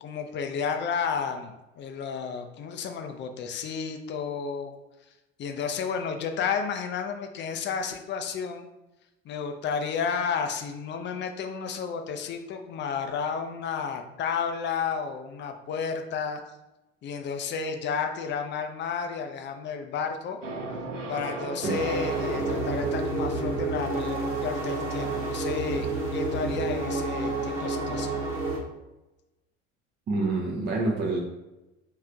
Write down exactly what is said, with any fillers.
como pelear la, el, ah, ¿cómo se llama? Los botecitos. Y entonces, bueno, yo estaba imaginándome que en esa situación me gustaría, si no me meten uno de esos botecitos, como agarrar una tabla o una puerta y entonces ya tirarme al mar y alejarme del barco para entonces eh, tratar de estar como a flote la mayor parte del tiempo. No sé qué tú harías en ese tipo de situación. Mm, bueno, pues